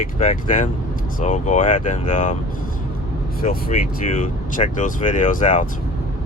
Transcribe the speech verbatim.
back then, so go ahead and um, feel free to check those videos out.